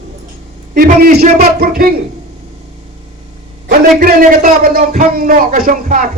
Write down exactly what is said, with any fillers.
ibang isya bat perking. Pandai keren yang kata pandang kang no kasong kak.